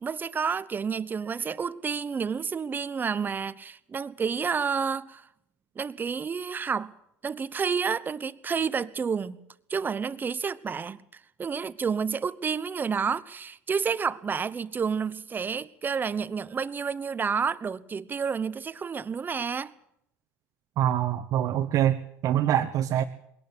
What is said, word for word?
Bên sẽ có kiểu nhà trường bên sẽ ưu tiên những sinh viên mà mà đăng ký ờ, đăng ký học, đăng ký thi á, đăng ký thi vào trường chứ không phải là đăng ký xét học bạ. Tôi nghĩ là trường mình sẽ ưu tiên mấy người đó, chứ xét học bạ thì trường sẽ kêu là nhận nhận bao nhiêu bao nhiêu đó đủ chỉ tiêu rồi người ta sẽ không nhận nữa mà. Ờ, rồi ok, cảm ơn bạn, tôi sẽ